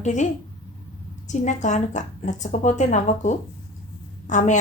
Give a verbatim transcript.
ఇది చిన్న కానుక. నచ్చకపోతే నవ్వకు. ఆమె